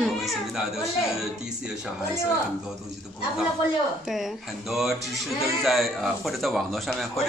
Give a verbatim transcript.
我们现在都是第一次有小孩，所以很多东西都不知道。对，很多知识都是在呃或者在网络上面或者。